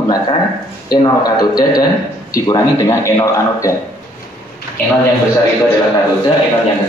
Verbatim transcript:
menggunakan E nol katoda dan dikurangi dengan E nol anoda. E nol yang besar itu adalah katoda, E nol yang